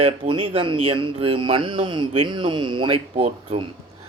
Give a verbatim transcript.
புனிதன் என்று மண்ணும் விண்ணும் உனை போற்றும்.